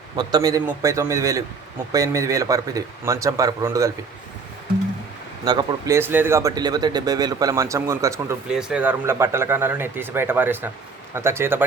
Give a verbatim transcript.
మొత్తం ఇది ముప్పై తొమ్మిది వేలు ముప్పై ఎనిమిది వేల పరుపు. ఇది మంచం పరుపు రెండు కలిపి. నాకు అప్పుడు ప్లేస్ లేదు కాబట్టి, లేకపోతే డెబ్బై వేల రూపాయల మంచం కొనుకొచ్చుకుంటారు. ప్లేస్ లేదు, ఆ రూమ్లో బట్టల కన్నాలు నేను తీసి బయట పారేసిన. అంతా చేతబడి